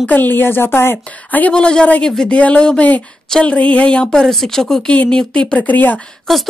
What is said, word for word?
कर लिया जाता है। आगे बोला जा रहा है कि विद्यालयों में चल रही है यहाँ पर शिक्षकों की नियुक्ति प्रक्रिया।